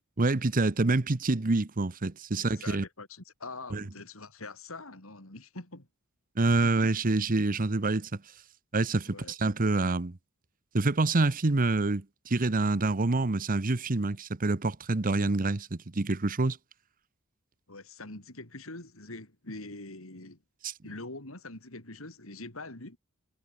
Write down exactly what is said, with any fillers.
Ouais, et puis t'as, t'as même pitié de lui, quoi, en fait. C'est C'est ça qui ça, est. des fois, tu te dis, ah, Ouais, tu vas faire ça? Non, non. Euh, ouais, j'ai, j'ai, j'ai entendu parler de ça. Ouais, ça fait Ouais. penser un peu à. Ça fait penser à un film euh, tiré d'un, d'un roman, mais c'est un vieux film hein, qui s'appelle Le Portrait de Dorian Gray. Ça te dit quelque chose? Ouais, ça me dit quelque chose. j'ai- et Le roman, ça me dit quelque chose. J'ai pas lu,